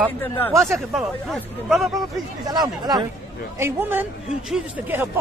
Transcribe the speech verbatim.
One second, brother. Brother, brother, please, please, allow me, allow me. A woman who chooses to get her